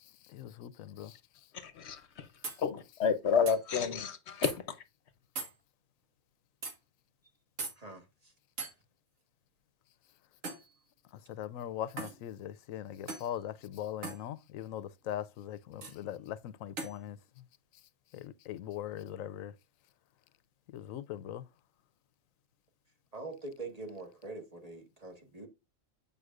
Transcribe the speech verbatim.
Io super, bro. Eh, però l'azione... Hmm. I said, I remember watching that season, seeing like Paul was actually balling, you know, even though the stats was like less than twenty points, eight, eight boards, whatever. He was hooping, bro. I don't think they get more credit for their contribute